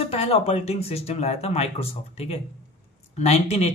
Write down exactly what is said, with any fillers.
पहला operating system लाया था माइक्रोसॉफ्ट, ठीक है, नाइनटीन